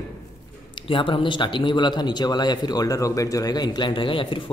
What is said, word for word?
तो यहाँ पर हमने स्टार्टिंग में ही बोला था नीचे वाला या फिर ओल्डर रॉक बेड जो रहेगा इंक्लाइन रहेगा या फिर